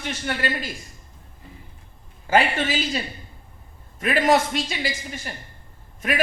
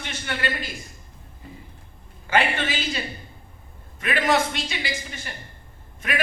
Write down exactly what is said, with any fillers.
constitutional remedies, right to religion, freedom of speech and expression,